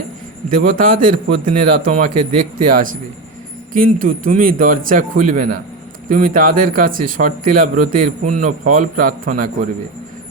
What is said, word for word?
দেবতাদের পত্নীরা তোমাকে দেখতে আসবে, কিন্তু তুমি দরজা খুলবে না। তুমি তাদের কাছে শর্তিলা ব্রতের পূর্ণ ফল প্রার্থনা করবে।